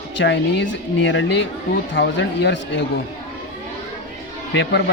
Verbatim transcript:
Chinese nearly two thousand years ago. Paper